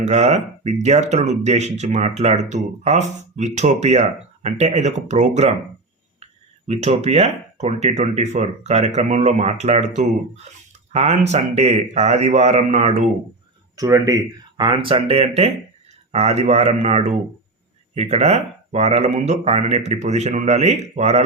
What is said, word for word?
విద్యార్థులను ఉద్దేశించి మాట్లాడుతూ ఆఫ్ విటోపియా అంటే ఇదొక ప్రోగ్రాం, విటోపియా ట్వంటీ ట్వంటీ ఫోర్ కార్యక్రమంలో మాట్లాడుతూ ఆన్ సండే ఆదివారం నాడు, చూడండి ఆన్ సండే అంటే ఆదివారం నాడు, ఇక్కడ వారాల ముందు ఆన్ అనే ప్రిపోజిషన్ ఉండాలి, వారాల